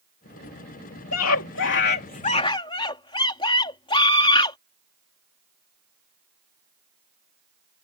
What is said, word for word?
(no speech)